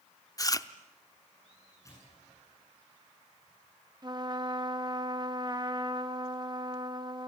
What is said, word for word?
(no speech)